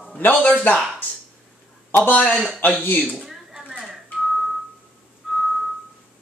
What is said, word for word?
No, there's not. I'll buy an, a U.